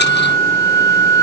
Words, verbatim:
(no speech)